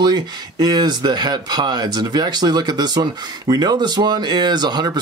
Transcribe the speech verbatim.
is the Het Pides. And if you actually look at this one, we know this one is one hundred percent